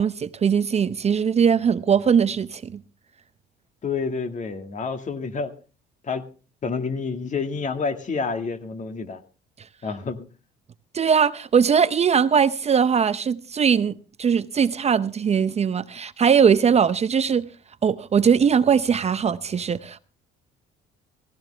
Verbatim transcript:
写推荐信其实是件很过分的事情。对对对，然后说不定他可能给你一些阴阳怪气啊，一些什么东西的，然后对呀，我觉得阴阳怪气的话是最就是最差的推荐信嘛。还有一些老师就是哦，我觉得阴阳怪气还好，其实